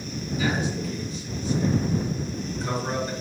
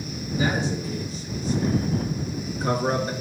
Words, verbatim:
That is the case, he said. Cover up